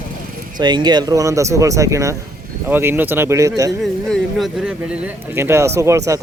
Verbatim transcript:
So ಹಿಂಗೆ ಎಲ್ಲರೂ ಒಂದೊಂದು ಹಸುಗಳು ಸಾಕಿಣ, ಅವಾಗ ಇನ್ನೂ ಚೆನ್ನಾಗಿ ಬೆಳೆಯುತ್ತೆ. ಇನ್ನೂ ಇನ್ನೂ ಬೆಳೀಲಿ, ಯಾಕೆಂದರೆ ಹಸುಗಳು ಸಾಕು